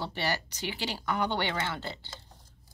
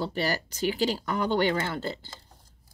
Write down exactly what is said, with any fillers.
little bit, so you're getting all the way around it.